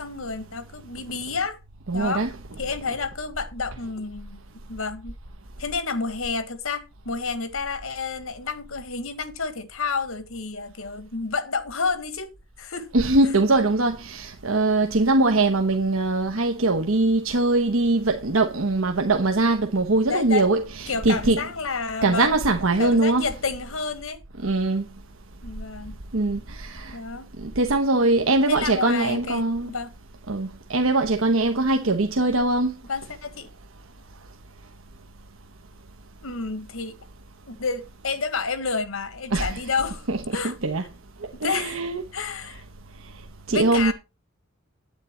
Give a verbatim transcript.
xong người nó cứ bí bí á. Đúng đó. Rồi đó. Thì em thấy là cứ vận động. Vâng. Thế nên là mùa hè thực ra mùa hè người ta lại đang hình như đang chơi thể thao rồi thì kiểu vận động hơn đấy chứ. Đúng rồi, đúng rồi. Ờ, chính ra mùa hè mà mình uh, hay kiểu đi chơi, đi vận động mà vận động mà ra được mồ hôi rất đấy, là đấy. nhiều ấy. Kiểu thì cảm thì giác là cảm giác nó sảng khoái hơn đúng không? Nhiệt tình hơn ấy. Ừ. Vâng. Ừ. Thế xong rồi em với thế bọn trẻ con nhà em cái... có vâng. ừ. Em với bọn trẻ con nhà em có hay kiểu đi chơi đâu không? Vâng, sao chị? Ừ, thì em đã bảo em lười mà em chả đi đâu. Thế à? Chị hôm cả...